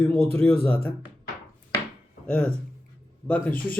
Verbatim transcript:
Düğüm oturuyor zaten. Evet. Bakın şu